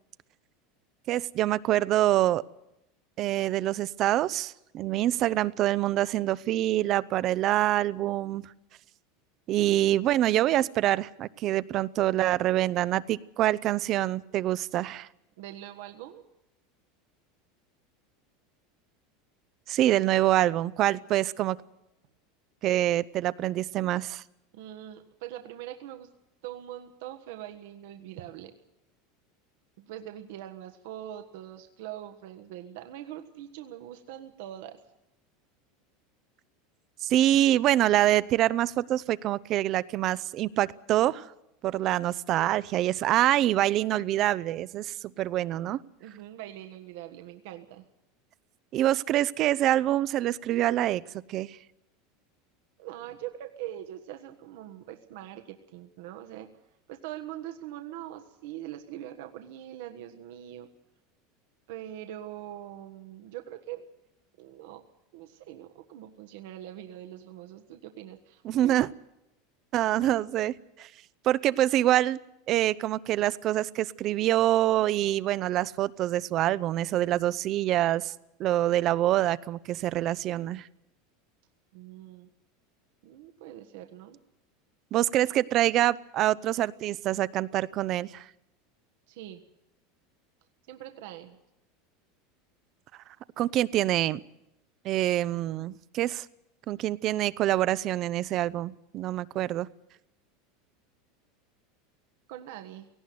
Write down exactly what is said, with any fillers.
Que es, yo me acuerdo eh, de los estados, en mi Instagram todo el mundo haciendo fila para el álbum. Y bueno, yo voy a esperar a que de pronto la revendan. ¿A ti cuál canción te gusta? ¿Del nuevo álbum? Sí, del nuevo álbum. ¿Cuál pues como que te la aprendiste más? Mm, pues la primera que me gustó un montón fue Baile Inolvidable. Pues debí tirar más fotos, Close Friends, ¿verdad? Mejor dicho, me gustan todas. Sí, bueno, la de tirar más fotos fue como que la que más impactó por la nostalgia y eso. Ah, y Baile Inolvidable, ese es súper bueno, ¿no? Ujú, Baile Inolvidable, me encanta. ¿Y vos crees que ese álbum se lo escribió a la ex o qué? No, yo creo que ellos ya son como pues marketing, ¿no? O sea, pues todo el mundo es como, no, sí, se lo escribió a Gabriela, Dios mío. Pero yo creo que no, no sé, ¿no? O cómo funcionará la vida de los famosos. ¿Tú qué opinas? No, no sé. Porque pues igual eh, como que las cosas que escribió y bueno, las fotos de su álbum, eso de las dos sillas, lo de la boda, como que se relaciona. Mm, mm, puede ser, ¿no? ¿Vos crees que traiga a otros artistas a cantar con él? Sí, siempre trae. ¿Con quién tiene, em, qué es? ¿Con quién tiene colaboración en ese álbum? No me acuerdo. Con nadie.